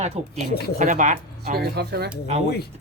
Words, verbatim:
ถูกกินคาราบัสเอาครับใช่ไหมเอา